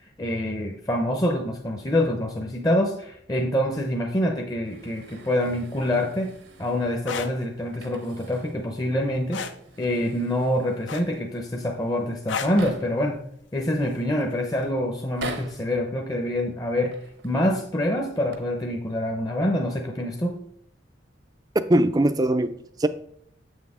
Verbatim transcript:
eh, famosos, los más conocidos, los más solicitados. Entonces, imagínate que, que, que puedan vincularte a una de estas redes directamente solo por un tatuaje que posiblemente eh, no represente que tú estés a favor de estas bandas, pero bueno, esa es mi opinión, me parece algo sumamente severo. Creo que deberían haber más pruebas para poderte vincular a una banda, no sé qué opinas tú. ¿Cómo estás, amigo?